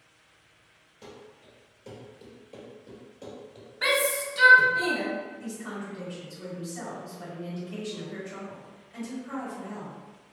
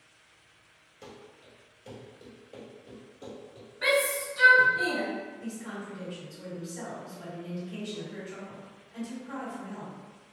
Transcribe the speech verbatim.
Mister Peanut! These contradictions were themselves but an indication of her trouble, and her cry for help.